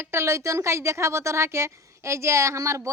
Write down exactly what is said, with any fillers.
একটা লইতন কাজ দেখাবো তোর হাকে। এই যে আমার